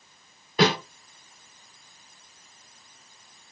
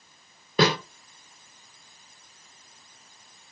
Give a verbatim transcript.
(no speech)